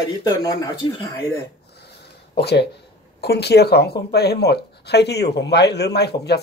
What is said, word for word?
อันนี้เติร์นนอนหนาวชิบหายเลยโอเคคุณเคลียร์ของคุณไปให้หมดให้ที่อยู่ผมไว้หรือไม่ผมจะ